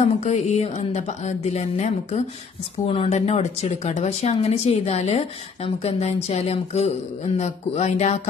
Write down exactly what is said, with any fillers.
നമുക്ക് ഈ എന്താ ഇതിൽ തന്നെ നമുക്ക് സ്പൂൺ കൊണ്ട് തന്നെ ഉടച്ചെടുക്കാം. പക്ഷെ അങ്ങനെ ചെയ്താല് നമുക്ക് എന്താന്ന് വെച്ചാല് നമുക്ക് എന്താ അതിന്റെ ആ